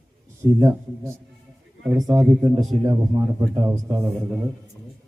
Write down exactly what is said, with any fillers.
ശില അവിടെ സ്ഥാപിക്കേണ്ട ശില ബഹുമാനപ്പെട്ട ഉസ്താദ് അവർകൾ